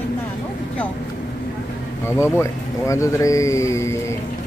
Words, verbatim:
Ano, chok. Mga baboy, one, two, three.